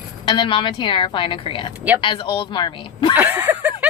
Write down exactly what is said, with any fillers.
And then Mama T and I are flying to Korea. Yep. As old Marmy.